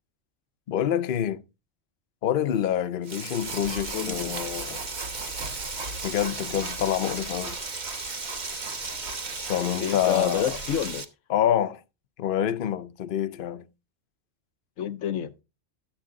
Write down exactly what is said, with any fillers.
بقول لك ايه؟ حوار الجراديويشن بروجكت بجد بجد طلع مقرف قوي. يعني انت. ليه انت بدأت فيه ولا ايه؟ اه. ويا ريتني ما ابتديت يعني. ايه الدنيا؟